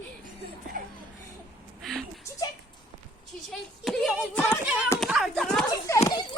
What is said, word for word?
Çiçek. Çiçek.